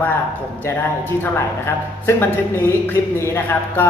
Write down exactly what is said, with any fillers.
ว่าผมจะได้ที่เท่าไหร่นะครับซึ่งบันทึกนี้คลิปนี้นะครับก็